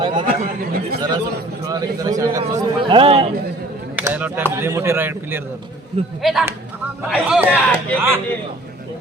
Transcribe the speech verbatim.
त्याला टाइम लय मोठे राईड प्लेयर झालं.